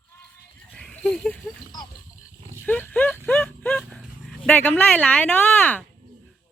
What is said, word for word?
ได้กำไรหลายเนาะ